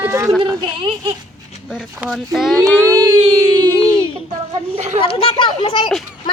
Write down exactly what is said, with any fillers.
Itu beneran kayak berkonten. Kental-kental. Aku enggak tahu, Mas.